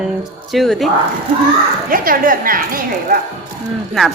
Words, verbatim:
ชื่อติเดี๋ยวจะเลือกหน้านี่เห็นป่ะหน้า